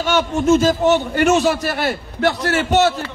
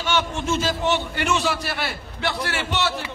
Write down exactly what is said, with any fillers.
Pour nous défendre et nos intérêts. Merci les potes.